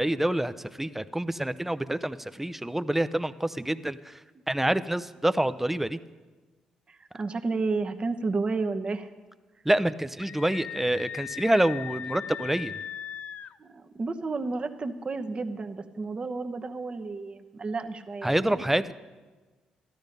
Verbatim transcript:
اي دوله هتسافريها هتكون بسنتين او بثلاثه ما تسافريش. الغربه ليها ثمن قاسي جدا. انا عارف ناس دفعوا الضريبه دي. انا شكلي هكنسل دبي ولا ايه؟ لا ما تكنسليش دبي، آه، كنسليها لو المرتب قليل. بص هو المرتب كويس جدا، بس موضوع الغربة ده هو اللي مقلقني شوية. هيضرب حياتك.